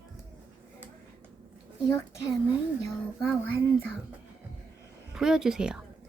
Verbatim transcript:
이렇게 하면 여우가 완성. 보여주세요.